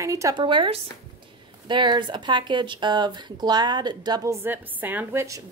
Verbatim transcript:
tiny Tupperwares. There's a package of Glad double zip sandwich